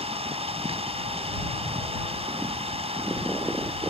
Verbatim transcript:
(no speech)